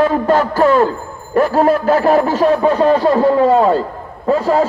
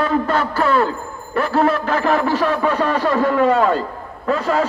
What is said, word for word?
পক্ষের এগুলো দেখার বিষয় প্রশাসনের নয়। প্রশাসন